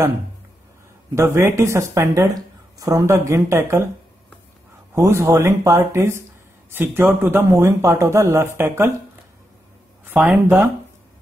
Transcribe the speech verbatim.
The weight is suspended from the gin tackle, whose hauling part is secured to the moving part of the left tackle. Find the